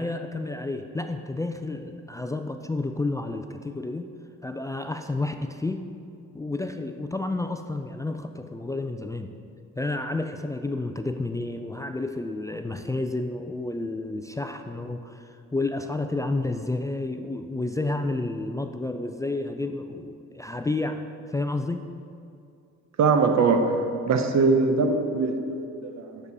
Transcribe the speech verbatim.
اكمل عليه، لا انت داخل هظبط شغلي كله على الكاتيجوري دي، ابقى احسن واحد فيه وداخل. وطبعا انا اصلا يعني انا مخطط للموضوع ده من زمان، انا عامل حساب هجيب المنتجات منين وهعمل ايه في المخازن والشحن والاسعار هتبقى عامله ازاي وازاي هعمل المتجر وازاي هجيب هبيع، فاهم قصدي؟ فاهمك اه، بس ده